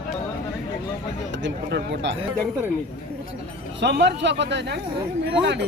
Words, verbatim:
దింపుకుంటాడు పూట సోమవారం చోకొద్దా